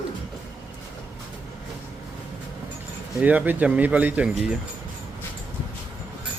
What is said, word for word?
ਇਹ ਆ ਵੀ ਜੰਮੀ ਪਲੀ ਚੰਗੀ ਆ।